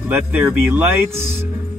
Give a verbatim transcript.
Let there be lights.